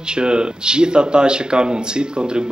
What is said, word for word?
që gjithë ata që kanë mundësi të kontribuojnë